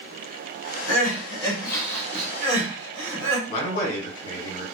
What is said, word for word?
By the way, the Canadian